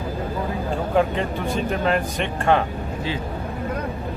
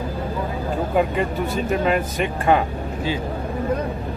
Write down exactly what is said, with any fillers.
ਗੁਰੂ ਕਰਕੇ ਤੁਸੀਂ ਤੇ ਮੈਂ ਸਿੱਖ ਹਾਂ ਜੀ।